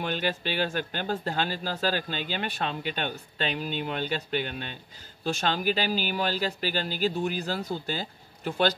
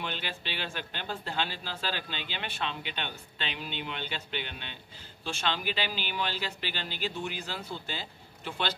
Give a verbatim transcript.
Oil का spray कर सकते हैं। बस ध्यान इतना सा रखना है कि हमें शाम के टाइम नीम ऑयल का स्प्रे करना है। तो शाम के टाइम नीम ऑयल का स्प्रे करने के दो रीज़न्स होते हैं। जो फर्स्ट